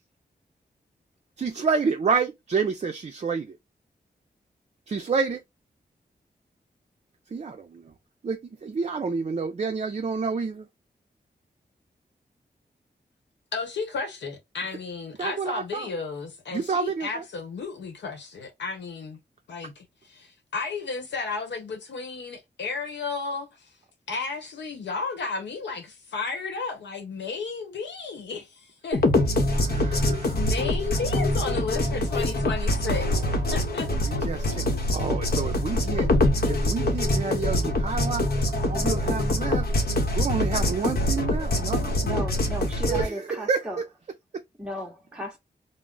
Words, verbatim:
She slayed it, right? Jamie says she slayed it. She slayed it. See, y'all don't know. Look, y'all don't even know. Danielle, you don't know either. Oh, she crushed it. I mean, That's I saw I videos, and she videos? absolutely crushed it. I mean, like, I even said, I was like, between Ariel, Ashley, y'all got me, like, fired up. Like, maybe. Maybe it's on the list for twenty twenty-six. Yes. Oh, so if we get, if we get Danielle DePaula, all we'll have left, we'll only have one thing left. No, no, no. She lied at Costco. No, Costco.